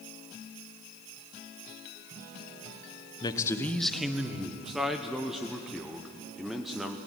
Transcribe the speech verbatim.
Next to these came the mules. Besides those who were killed, immense numbers.